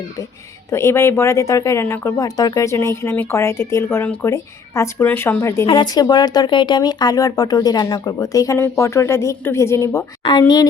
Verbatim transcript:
দিবে। তো এবার এই বড়া দিয়ে তরকারি রান্না করব। আর তরকারির জন্য এখানে আমি কড়াইতে তেল গরম করে পাঁচ ফোড়ন সম্ভার দিয়ে, আর আজকে বড়ার তরকারিটা আমি আলু আর পটল দিয়ে রান্না করব। তো এখানে আমি পটলটা দিয়ে একটু ভেজে নিব আর নিয়ে